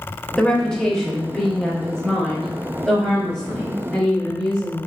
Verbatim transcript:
The reputation of beating out of his mind, though harmlessly, and even amusingly,